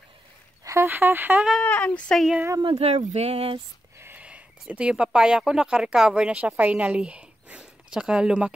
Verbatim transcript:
Ha ha ha! Ang saya mag-harvest. Ito yung papaya ko, naka-recover na siya finally. At saka lumaki.